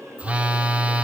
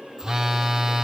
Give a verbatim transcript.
(no speech)